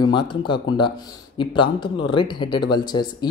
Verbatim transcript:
ఇవి మాత్రం కాకుండా ఈ ప్రాంతంలో రెడ్ హెడెడ్ వల్చర్స్